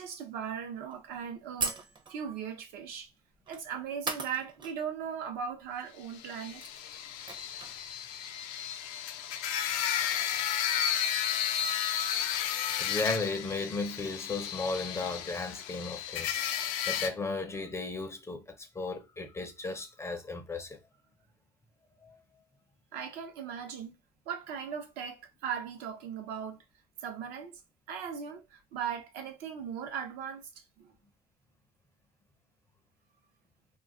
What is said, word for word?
just a barren rock and a few weird fish. It's amazing that we don't know about our own planet. Exactly, it made me feel so small in the grand scheme of things. The technology they use to explore it is just as impressive. I can imagine. What kind of tech are we talking about? Submarines, I assume, but anything more advanced?